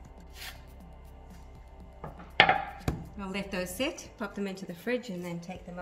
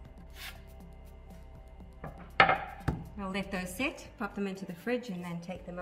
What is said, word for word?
I'll let those set, pop them into the fridge and then take them out.